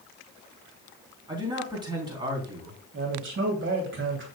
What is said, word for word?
I do not pretend to argue. And it's no bad country.